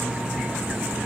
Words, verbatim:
(no speech)